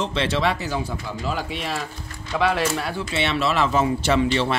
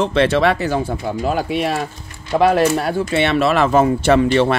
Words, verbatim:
Về cho bác cái dòng sản phẩm đó là cái các bác lên mã giúp cho em đó là vòng trầm điều hòa